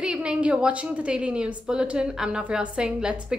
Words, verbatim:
Good evening, you're watching the Daily News Bulletin. I'm Navya Singh. Let's begin.